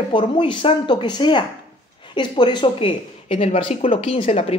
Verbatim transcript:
por muy santo que sea. Es por eso que en el versículo quince, la primera